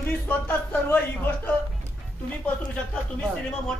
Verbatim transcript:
तुम्ही स्वतः सर्व ही गोष्ट तुम्ही पसरू शकता. तुम्ही सिनेमा